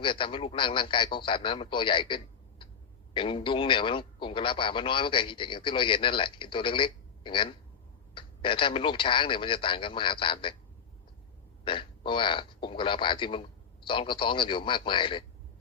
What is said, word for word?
จะทำให้รูปร่างร่างกายของสัตว์นั้นมันตัวใหญ่ขึ้นอย่างยุงเนี่ยมันกลุ่มกระป่ามันน้อยมันก็อย่างที่เราเห็นนั่นแหละเห็นตัวเล็กๆอย่างนั้นแต่ถ้าเป็นรูปช้างเนี่ยมันจะต่างกันมหาศาลเลยนะเพราะว่ากลุ่มกระป่าที่มันซ้อนก็ซ้อนกันอยู่มากมายเลย